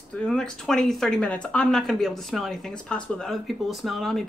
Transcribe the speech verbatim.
in the next twenty, thirty minutes, I'm not going to be able to smell anything. It's possible that other people will smell it on me,